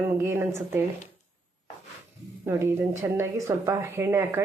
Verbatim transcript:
ನಿಮ್ಗೆ ಏನು ಅನ್ಸುತ್ತೆ ಹೇಳಿ ನೋಡಿ. ಇದನ್ನು ಚೆನ್ನಾಗಿ ಸ್ವಲ್ಪ ಎಣ್ಣೆ ಹಾಕಿ